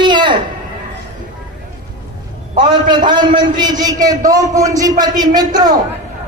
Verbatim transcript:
है और प्रधानमंत्री जी के दो पूंजीपति मित्रों